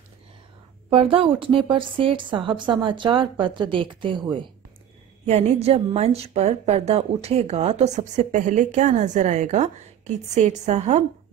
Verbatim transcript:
पर्दा उठने पर सेठ साहब समाचार पत्र देखते हुए, यानी जब मंच पर पर्दा उठेगा तो सबसे पहले क्या नजर आएगा कि सेठ साहब